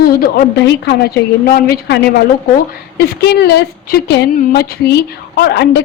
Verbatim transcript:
दूध और दही खाना चाहिए। नॉनवेज खाने वालों को स्किनलेस चिकन, मछली और अंडे